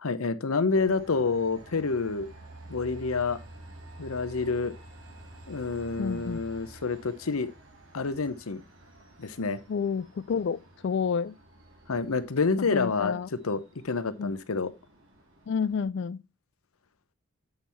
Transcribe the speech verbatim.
はい、えっと、南米だと、ペルー、ボリビア、ブラジル、ううんうん。ーん、それとチリ、アルゼンチンですね。おお、ほとんど。すごい。はい、まあえっと、ベネズエラそれから、はちょっと行けなかったんでうん、すけど、うん、うん、うん。